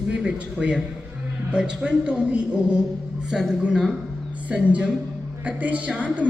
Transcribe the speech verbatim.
ਦੇ ਵਿੱਚ ਹੋਇਆ। ਬਚਪਨ ਤੋਂ ਹੀ ਉਹ ਸਦਗੁਣਾ, ਸੰਜਮ ਅਤੇ ਸ਼ਾਂਤ